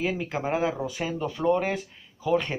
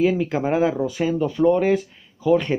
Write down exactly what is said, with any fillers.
Bien, mi camarada Rosendo Flores, Jorge